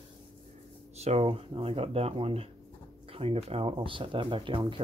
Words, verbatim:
So now I got that one kind of out. I'll set that back down carefully.